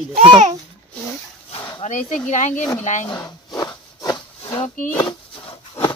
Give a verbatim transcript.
और ऐसे गिराएंगे, मिलाएंगे, क्योंकि